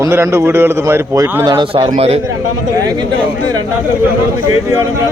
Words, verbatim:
ഒന്ന് രണ്ട് വീടുകൾ ഇതുമാതിരി പോയിട്ടുണ്ടെന്നാണ് സാർമാർ